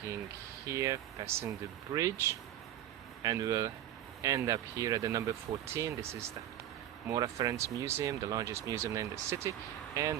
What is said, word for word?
here, passing the bridge, and we'll end up here at the number fourteen. This is the Mora Ferenc Museum, the largest museum in the city, and